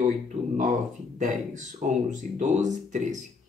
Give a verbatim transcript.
oito, nove, dez, onze, doze, treze.